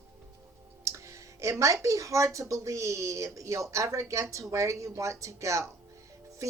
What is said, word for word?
It might be hard to believe you'll ever get to where you want to go.